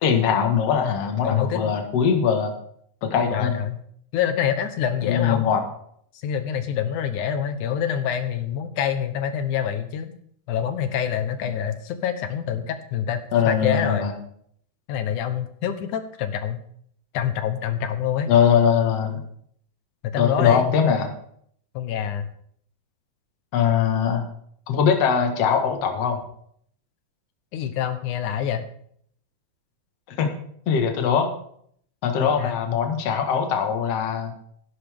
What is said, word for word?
Tiền đạo nữa là hả? Món Còn ăn nấu kính. vừa thúi vừa vừa cay được Ờ, không? ờ. Cái cái này ăn suy luận dễ mà Nhưng mà không. ngọt. Suy luận cái này suy luận rất là dễ luôn á, kiểu đến ăn vang thì muốn cay thì ta phải thêm gia vị chứ. Còn là món này cay là nó cay là xuất phát sẵn từ cách người ta Rồi pha rồi chế rồi. rồi. Cái này là do ông thiếu kiến thức trầm trọng, trầm trọng trầm trọng luôn ấy. Rồi rồi rồi rồi. Người ta Rồi đố tôi đi. đố ông tiếp nè. Con gà. À, ông có biết là chảo ổ tòng không? Cái gì cơ ông nghe lại vậy? Cái gì để tôi đố? À, tôi đố ông là món chảo ấu tẩu là